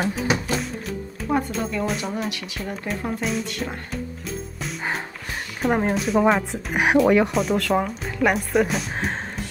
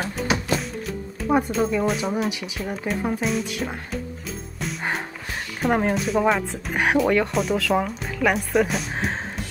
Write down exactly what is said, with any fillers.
袜子都给我整整齐齐的堆放在一起了。看到没有？这个袜子我有好多双蓝色的，